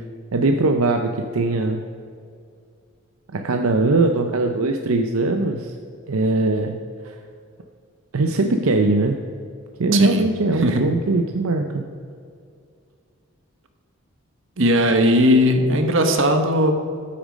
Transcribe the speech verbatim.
É bem provável que tenha a cada ano, a cada dois, três anos, é, a gente sempre quer ir, né? Porque Sim. realmente é um jogo que, que marca. E aí é engraçado